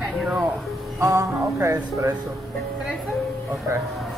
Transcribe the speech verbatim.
No. Ah, ok, espresso. Espresso? Ok.